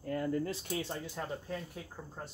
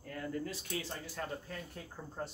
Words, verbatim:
And in this case, I just have a pancake compressor.